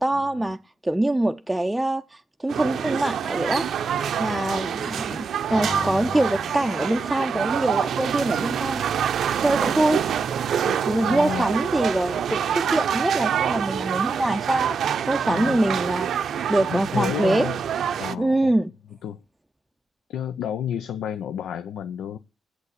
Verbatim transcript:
to mà, kiểu như, một cái, ơ, trung tâm thương mại vậy đó, mà, ờ, có nhiều cái cảnh ở bên trong, có nhiều loại công viên ở bên trong, chơi cũng vui. Thì mình mua sắm thì, ờ, cũng tiết kiệm, nhất là khi mà mình là người nước ngoài sang, mua sắm thì mình, à, được, ờ, hoàn thuế. Ừm. Ô tô chứ đâu có như sân bay Nội Bài của mình được.